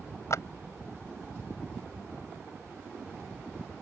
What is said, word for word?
(no speech)